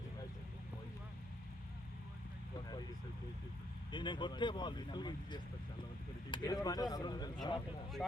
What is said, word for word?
నేను కొట్టే బాల్